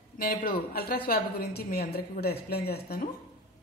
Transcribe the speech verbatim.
నేను ఇప్పుడు ultra swab గురించి మీ అందరికీ కూడా ఎక్స్ప్లెయిన్ చేస్తాను.